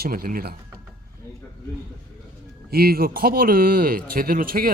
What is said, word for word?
치면 됩니다. 이거 커버를 제대로 체결